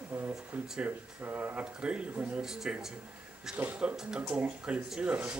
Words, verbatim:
факультет открыли в университете, и что в таком коллективе